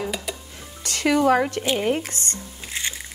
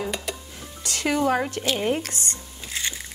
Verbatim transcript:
Two large eggs.